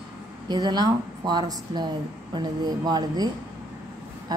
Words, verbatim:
இதெல்லாம் ஃபாரஸ்ட்டில் பண்ணுது வாழுது.